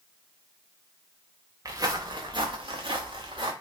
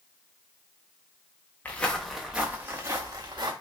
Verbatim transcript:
(no speech)